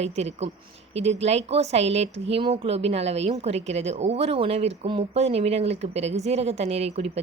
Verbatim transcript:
வைத்திருக்கும். இது கிளைகோசைலேட் ஹீமோகுளோபின் அளவையும் குறைக்கிறது. ஒவ்வொரு உணவிற்கும் முப்பது நிமிடங்களுக்கு பிறகு சீரக தண்ணீரை குடிப்பது